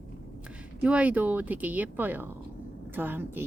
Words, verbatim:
이 아이도 되게 예뻐요. 저와 함께